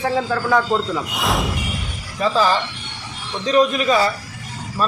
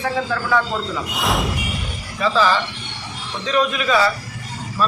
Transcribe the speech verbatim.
సంఘం తరపున కోరుతున్నాం. గత కొద్ది రోజులుగా